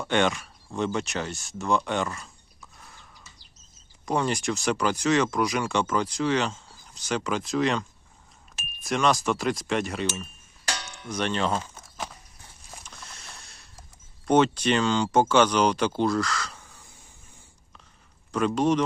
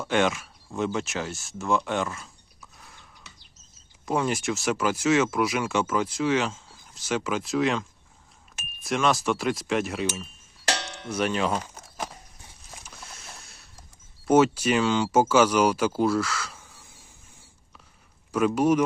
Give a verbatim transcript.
ер, вибачаюсь, два ер. Повністю все працює, пружинка працює, все працює. Ціна сто тридцять п'ять гривень за нього. Потім показував таку ж приблуду.